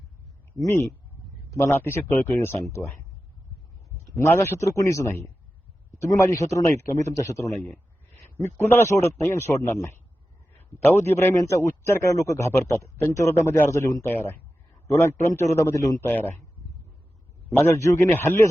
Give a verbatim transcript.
मी तुम्हाला अतिशय कळकळीने सांगतो आहे, माझा शत्रू कुणीच नाही. तुम्ही माझे शत्रू नाहीत किंवा मी तुमचा शत्रू नाहीये. मी कुणाला सोडत नाही आणि सोडणार नाही. दाऊद इब्राहिम यांचा उच्चार करायला लोक घाबरतात. त्यांच्या विरोधामध्ये अर्ज लिहून तयार आहे. डोनाल्ड ट्रम्पच्या विरोधामध्ये लिहून तयार आहे. माझ्या जीवघेणे हल्ले